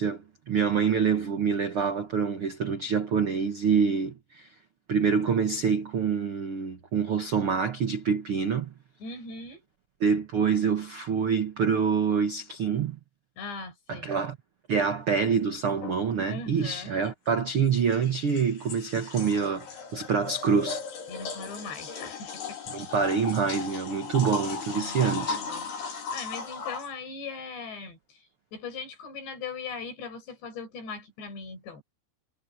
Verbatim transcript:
Minha mãe me levou me levava pra um restaurante japonês e primeiro comecei com com rossomaki de pepino, Uhum. depois eu fui para o skin, Ah, sei. aquela que é a pele do salmão, né. Ixi, Aham. aí a partir em diante comecei a comer a os pratos crus. E não parou mais. Não parei mais, meu, muito bom, muito viciante. Ai, mas então aí, eh, depois a gente combina de eu ir aí pra você fazer o temaki pra mim então.